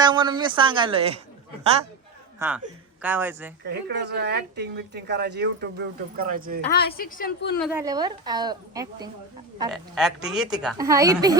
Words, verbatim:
म्हणून मी सांगायलोय. हा हा काय व्हायचंय? ऍक्टिंग बिक्टिंग करायची, युट्यूब युट्यूब करायचे. हा शिक्षण पूर्ण झाल्यावर ऍक्टिंग ऍक्टिंग येते का? हा येते.